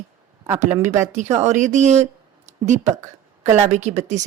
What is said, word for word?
आप लंबी बात का। और यदि ये दीपक कलाबे की बत्ती से